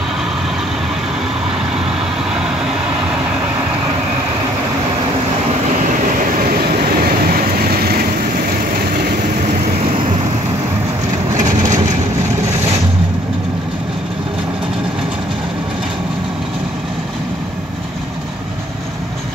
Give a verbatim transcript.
(no speech)